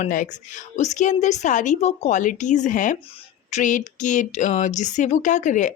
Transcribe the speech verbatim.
x, उसके अंदर सारी वो क्वालिटीज़ हैं ट्रेड के जिससे वो क्या करे,